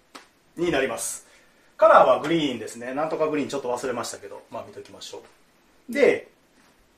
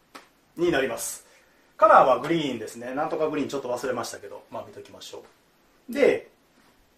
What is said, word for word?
になります。カラーはグリーンですね。なんとかグリーンちょっと忘れましたけど、まあ見ときましょう。で